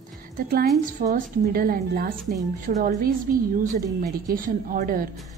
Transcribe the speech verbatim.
The client's first, middle and last name should always be used in medication order